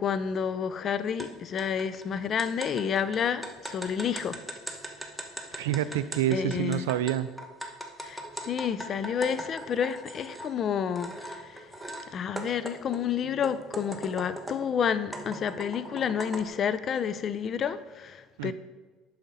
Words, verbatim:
cuando Harry ya es más grande y habla sobre el hijo. Fíjate que ese eh, sí no sabía. Sí, salió ese, pero es, es como... A ver, es como un libro como que lo actúan. O sea, película no hay ni cerca de ese libro, pero...